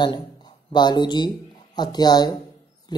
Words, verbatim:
biology अध्याय